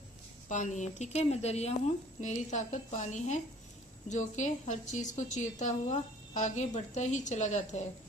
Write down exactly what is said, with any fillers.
पानी है। ठीक है, मैं दरिया हूँ, मेरी ताकत पानी है, जो कि हर चीज को चीरता हुआ आगे बढ़ता ही चला जाता है।